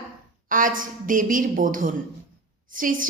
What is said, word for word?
আজ দেবীর বোধন। শ্রী শ্রী